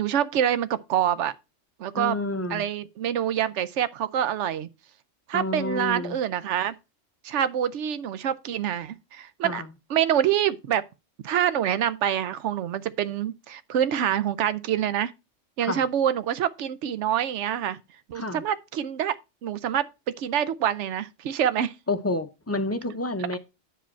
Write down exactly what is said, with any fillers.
หนูชอบกินอะไรมันกรอบ ๆ อะ แล้วอก็อะไร ืม เมนูยำไก่แซ่บเขาก็อร่อย ถอื้าเป็นร้านอื่ม นนะคะ ชาบูที่หนูชอบกินน่ะ คมัน่อะ ะ เมนูที่แบบ ถ้าหนูแนะนำไปอะ ของหนูมันจะเป็นพื้นฐานของการกินเลยนะ อย่าคง่ชาะ บูหนูก็ชอบกินตี๋น้อย อย่างเงี้ยค่ะ หนูค่สะ ามารถกินได้ หนูสามารถไปกินได้ทุกวันเลยนะ พี่เชื่อไหม? โอ้โฮ มันไม่ทุกวันไหม?